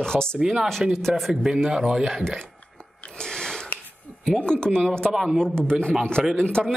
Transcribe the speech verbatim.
خاص بينا عشان الترافيك بينا رايح جاي. ممكن كنا طبعا نربط بينهم عن طريق الانترنت.